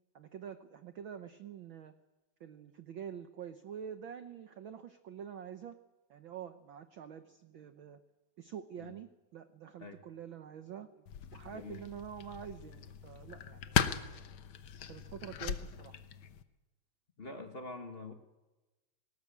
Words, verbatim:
احنا كده احنا كده ماشيين آه، في ال... في الاتجاه الكويس، وده يعني خلاني اخش الكليه اللي انا عايزها. يعني اه ما عادش عليا بس ب... ب... بسوء مم. يعني، لا دخلت ايوه. الكليه اللي انا عايزها، وحققت اللي جميل. انا نوعا ما عايزه يعني. فلا يعني كانت فتره كويسه الصراحه. لا طبعا.